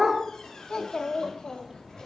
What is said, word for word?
Victory